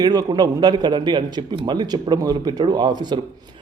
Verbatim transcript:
ఏడవకుండా ఉండాలి కదండి అని చెప్పి మళ్ళీ చెప్పడం మొదలుపెట్టాడు ఆ ఆఫీసరు.